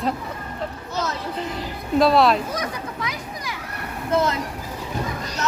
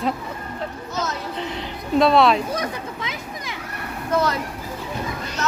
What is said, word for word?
Давай. Закопаєш мене? Давай.